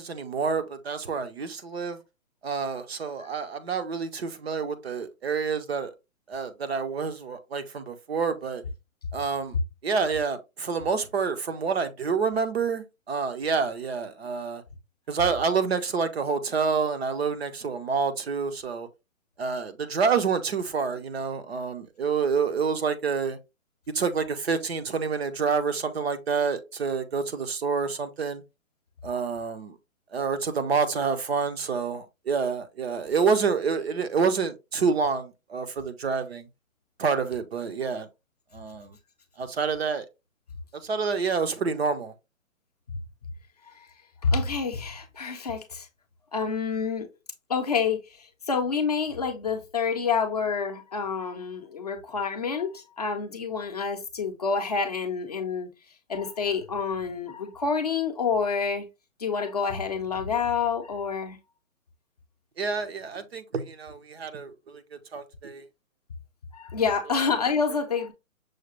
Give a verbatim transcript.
anymore, but that's where I used to live. Uh, so I, I'm not really too familiar with the areas that uh, that I was like from before, but um, yeah, yeah. For the most part, from what I do remember, uh, yeah, yeah. Uh, because I, I live next to like a hotel and I live next to a mall too, so uh, the drives weren't too far. You know, um, it, wa- it it was like a you took like a fifteen twenty minute drive or something like that to go to the store or something, um, or to the mall to have fun. So yeah, yeah, it wasn't it, it, it wasn't too long uh, for the driving part of it, but yeah, um, outside of that, outside of that, yeah, it was pretty normal. Okay, perfect. Um, okay, so we made like the thirty hour um requirement. Um, do you want us to go ahead and and and stay on recording, or do you want to go ahead and log out, or Yeah, yeah, I think we, you know we had a really good talk today. Yeah, Yeah, I I also think.